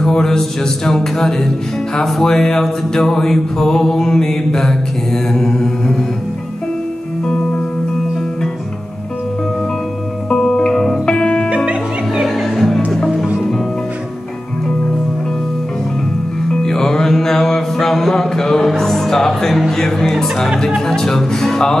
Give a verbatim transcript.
Quarters just don't cut it. Halfway out the door you pull me back in. You're an hour from our coast. Stop and give me time to catch up. I'll